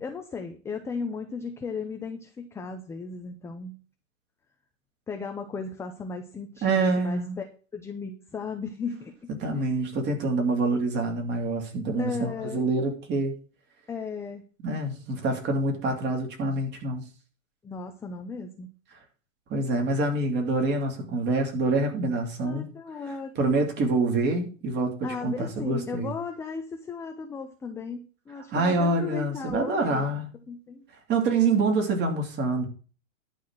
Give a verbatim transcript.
Eu não sei, eu tenho muito de querer me identificar às vezes, então pegar uma coisa que faça mais sentido, É, mais perto de mim, sabe? exatamente. Estou tentando dar uma valorizada maior assim também no cinema É, brasileiro, porque, é, né, não está ficando muito para trás ultimamente, não. nossa, não mesmo. Pois é, mas amiga, adorei a nossa conversa, adorei a Ah, recomendação. foi ótimo. Prometo que vou ver e volto para te Ah, contar vê se eu sim. Eu vou gostei. olhar esse cilada novo também. Eu acho que eu vou Ai, até olha, você aproveitar vai hoje. adorar. Tô com tempo. É um trenzinho bom de você ver almoçando.